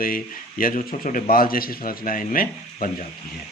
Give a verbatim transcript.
या जो छोटे छोटे बाल जैसी संरचनाएं इनमें बन जाती है।